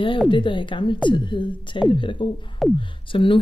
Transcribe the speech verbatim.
Jeg er jo det, der i gammel tid hed talepædagog, som nu